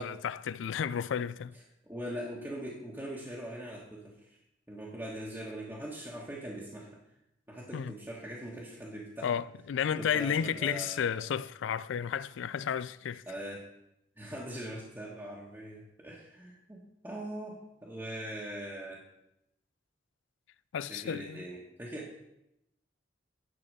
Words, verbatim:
تحت البروفايل بتاعي. ولا وكانوا بي... وكانوا بيشيروا علينا على تويتر، اللي هو كل واحد ينزل يلا لينك، محدش عارفين كان بيسمعها. أنا حتى كنت مم. بشير حاجات ما كانش في حد بيفتحها. اه دايما كنت تلاقي اللينك كليكس بفتح. صفر حرفيا، محدش محدش عاوز يكفت. آه، محدش بيفتحها عربية. آه و حاسس. فاكر ايه تاني؟ فاكر